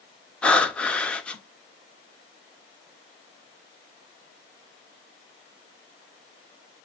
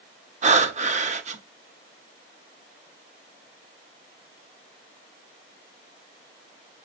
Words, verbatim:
(no speech)